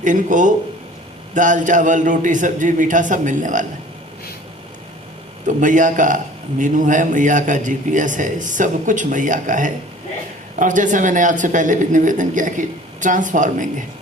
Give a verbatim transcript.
इनको दाल चावल रोटी सब्जी मीठा सब मिलने वाला है। तो मैया का मेनू है, मैया का जीपीएस है, सब कुछ मैया का है। और जैसे मैंने आपसे पहले भी निवेदन किया कि ट्रांसफॉर्मिंग है।